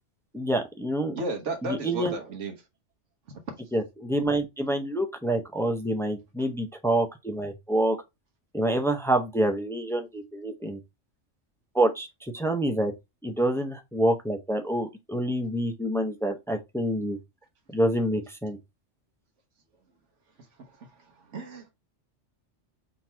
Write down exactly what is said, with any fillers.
Yeah, you know, Yeah, that the that is what alien. I believe. Yes, they might they might look like us. They might maybe talk. They might walk. They might even have their religion they believe in. But to tell me that it doesn't work like that, oh, it's only we humans that actually live, it doesn't make sense.